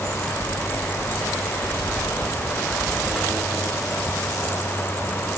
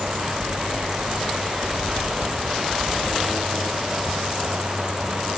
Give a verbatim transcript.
(no speech)